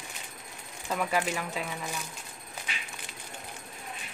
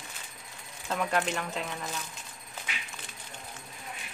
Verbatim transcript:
Sa magkabilang tenga na lang.